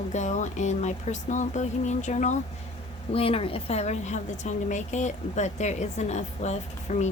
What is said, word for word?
go in my personal Bohemian journal when or if I ever have the time to make it, but there is enough left for me